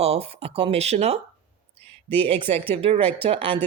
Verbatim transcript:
of a commissioner, the executive director, and the